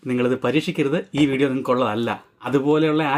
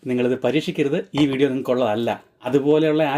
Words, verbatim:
നിങ്ങളിത് പരീക്ഷിക്കരുത്. ഈ വീഡിയോ നിങ്ങൾക്കുള്ളതല്ല. അതുപോലെയുള്ള